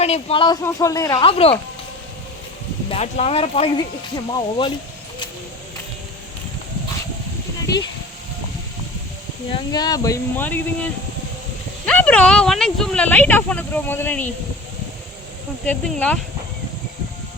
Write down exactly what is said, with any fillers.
நீ பல வருஷமா சொல்லுறா ப்ரோ பேட்லாம் வேற பழகுது அம்மா ஓவாலி ஏங்க பயமா இருக்குதுங்க என்ன bro one X ஜூம்ல light off பண்ண ப்ரோ முதல்ல நீ தெரியுதுங்களா